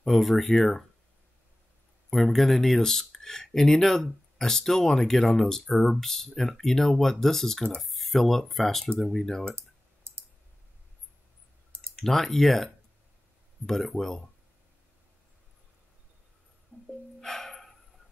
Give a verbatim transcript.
over here. We're going to need a, and you know, I still want to get on those herbs. And you know what? This is going to fill up faster than we know it. Not yet, but it will.